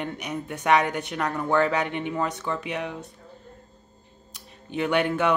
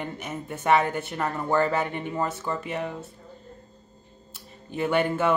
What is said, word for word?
and, and decided that you're not going to worry about it anymore, Scorpios. You're letting go